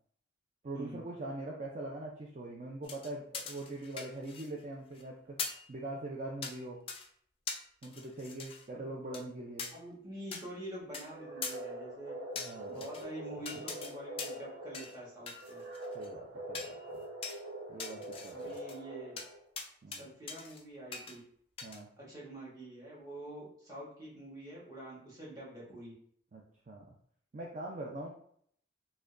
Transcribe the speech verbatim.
Producer हम्म। कोई चाह नहीं रहा पैसा लगाना अच्छी स्टोरी में, उनको पता है ओटीटी वाले खरीद ही लेते हैं हमसे, चाहे बेकार से बेकार मूवी हो, उनको तो चाहिए कैटलॉग बढ़ाने के लिए। अब उतनी स्टोरी लोग बना देते हैं, जैसे बहुत सारी मूवीज को बॉलीवुड डब कर लेता है साउथ से। सही बात है, ये बात तो है। ये ये सरफिरा मूवी आई थी अक्षय कुमार की है, वो साउथ की एक मूवी है, पुरान उससे डब्ड है पूरी। अच्छा, मैं काम करता हूँ,